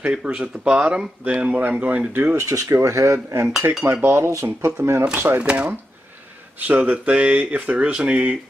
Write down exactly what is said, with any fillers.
papers at the bottom, then what I'm going to do is just go ahead and take my bottles and put them in upside down so that they, if there is any